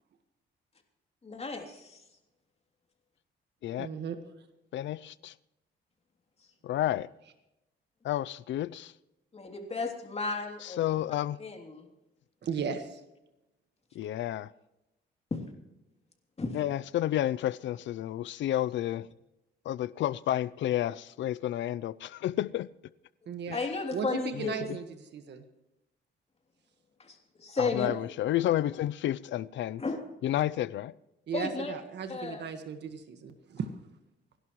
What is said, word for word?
Nice. Yeah, mm-hmm. Finished. Right. That was good. May the best man so um win. Yes. Yeah. Yeah, it's going to be an interesting season. We'll see all the all the clubs buying players, where it's going to end up. Yeah. I know the what do you think United into the season? Say I'm not even sure. Maybe somewhere between fifth and tenth. United, right? Yeah. Oh, so how do you think United is going to do this season?